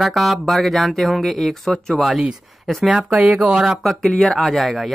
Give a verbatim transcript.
का आप वर्ग जानते होंगे एक सौ चौवालीस। इसमें आपका एक और आपका क्लियर आ जाएगा।